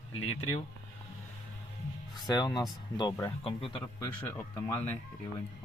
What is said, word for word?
літрів. Все у нас добре. Комп'ютер пише оптимальний рівень.